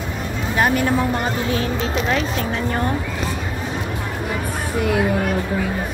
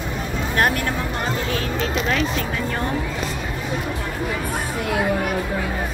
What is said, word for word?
Dami namang mga bilihin dito guys. Tingnan nyo. Let's see what it'll bring us.